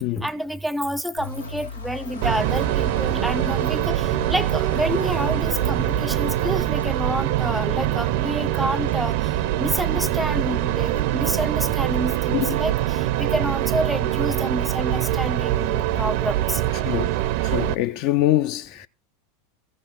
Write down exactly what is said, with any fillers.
Mm. and we can also communicate well with the other people, and uh, we can, like uh, when we have these communication skills, we cannot uh, like uh, we can't uh, misunderstand misunderstandings things, like we can also reduce the misunderstanding problems. True, true. It removes